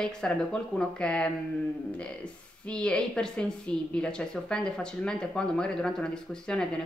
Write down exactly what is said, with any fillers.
sarebbe qualcuno che mh, si è ipersensibile, cioè si offende facilmente quando magari durante una discussione viene